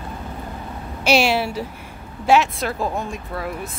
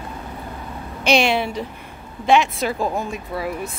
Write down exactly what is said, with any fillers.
And that circle only grows.